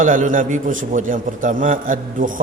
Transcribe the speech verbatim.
Lalu Nabi pun sebut yang pertama ad-dukhan.